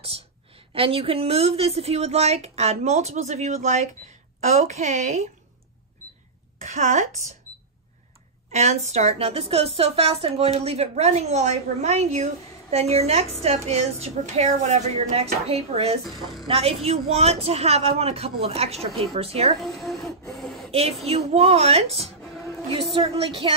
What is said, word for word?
And you can move this if you would like, add multiples if you would like. Okay, cut, and start. Now this goes so fast, I'm going to leave it running while I remind you. Then your next step is to prepare whatever your next paper is. Now if you want to have, I want a couple of extra papers here. If you want, you certainly can